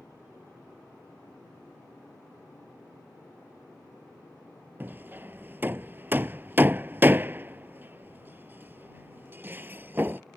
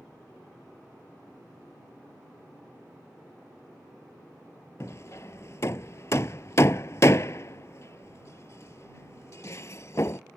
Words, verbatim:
(no speech)